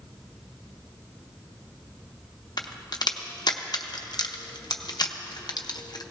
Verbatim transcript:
(no speech)